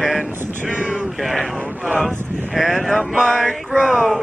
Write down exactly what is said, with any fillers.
Cans, two candle clubs, and a micro.